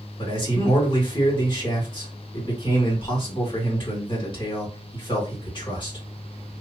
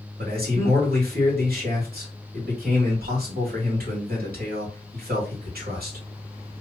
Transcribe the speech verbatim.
But as he mortally feared these shafts, it became impossible for him to invent a tale he felt he could trust.